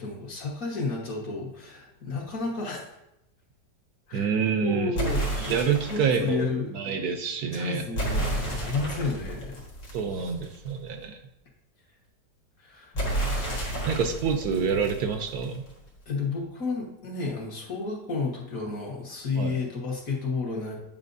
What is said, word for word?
でも社会人になっちゃうと、なかなかうーん。こう、やる機そういう会ものないですしチャンスね。にはなりませんよね。そうなんですよね。なんかスポーツやられてました？はえで、僕はね、あの小学校の時はあの水泳とバスケットボールはね、